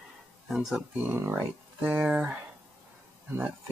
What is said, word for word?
ends up being right there, and that